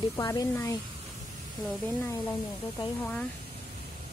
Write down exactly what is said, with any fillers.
Đi qua bên này, rồi bên này là những cái cây hoa